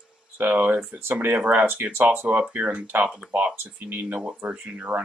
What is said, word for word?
So if somebody ever asks you, it's also up here on the top of the box if you need to know what version you're running.